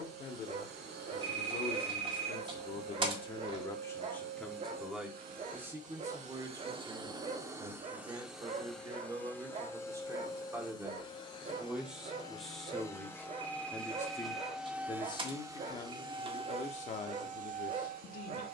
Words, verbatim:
And uh, as it is always indispensable that an internal eruption should come to the light, the sequence of words return, and the grandfather here no longer can have the strength to utter them. His voice was so weak and extinct that it seemed to come from the other side of the abyss.